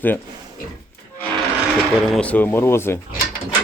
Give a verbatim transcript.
Це переносили морози.